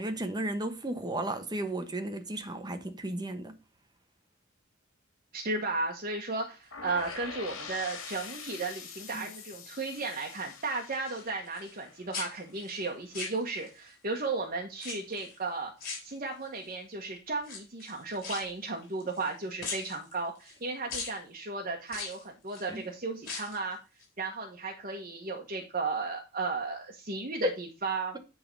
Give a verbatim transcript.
因为整个人都复活了，所以我觉得那个机场我还挺推荐的。是吧？所以说，呃，根据我们的整体的旅行达人的这种推荐来看，大家都在哪里转机的话，肯定是有一些优势。比如说，我们去这个新加坡那边，就是樟宜机场受欢迎程度的话，就是非常高，因为它就像你说的，它有很多的这个休息舱啊，然后你还可以有这个呃洗浴的地方。